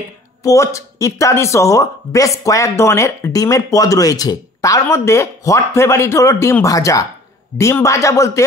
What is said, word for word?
Poach ইত্যাদি সহ বেশ কয়েক ধরনের ডিমের পদ রয়েছে। তার মধ্যে হট ফেভারিট হলো ডিম ভাজা। ডিম ভাজা বলতে